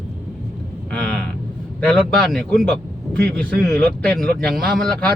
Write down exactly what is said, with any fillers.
อ่าแต่รถบ้านเนี่ยคุณแบบพี่ไปซื้อรถเต้นรถอย่างมามันราคา